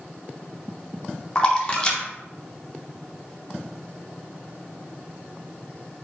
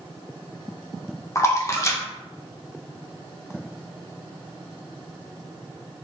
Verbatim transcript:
(no speech)